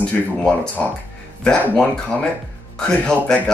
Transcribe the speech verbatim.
to if you want to talk. That one comment could help that guy